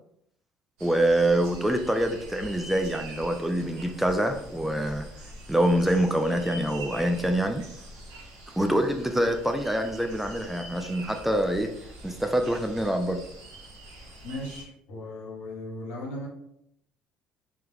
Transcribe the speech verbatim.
و- وتقولي الطريقه دي بتتعمل ازاي، يعني اللي هو تقولي بنجيب كذا، واللي هو زي مكونات يعني او ايا كان يعني، وتقولي بت- الطريقه يعني ازاي بنعملها، يعني عشان حتى ايه نستفاد واحنا بنلعب برضه. ماشي و... و... ولو انا